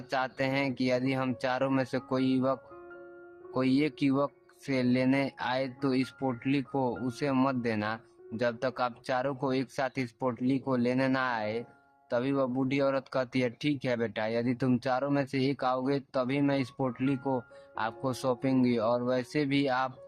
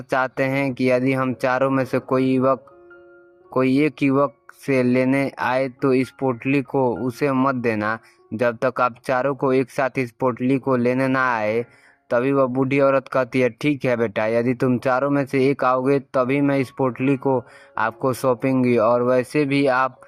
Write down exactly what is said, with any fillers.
चाहते हैं कि यदि हम चारों में से कोई युवक कोई एक युवक से लेने आए तो इस पोटली को उसे मत देना। जब तक आप चारों को एक साथ इस पोटली को लेने ना आए तभी वह बूढ़ी औरत कहती है, ठीक है बेटा, यदि तुम चारों में से एक आओगे तभी मैं इस पोटली को आपको सौंपूंगी, और वैसे भी आप